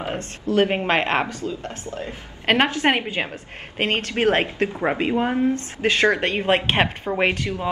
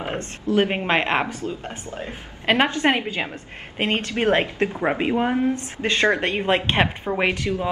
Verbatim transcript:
living my absolute best life. And not just any pajamas. They need to be like the grubby ones. The shirt that you've like kept for way too long.